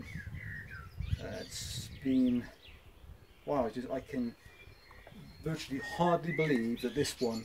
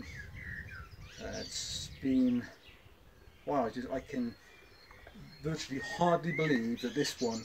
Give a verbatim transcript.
Uh, it's been, wow, just, I can virtually hardly believe that this one